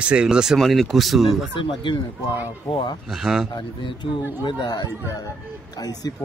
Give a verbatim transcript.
Sasa unaweza sema nini kuhusu? Naweza sema game imekuwa poa. Aha. Ni venye tu weather haisipo